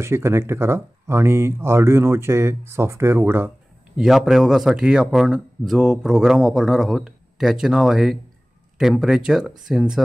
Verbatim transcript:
अशी कनेक्ट करा आणि आर्डिनोचे सॉफ्टवेअर उघडा। या प्रयोगासाठी आपण जो प्रोग्राम वापरणार आहोत त्याचे नाव आहे टेम्परेचर सेन्सर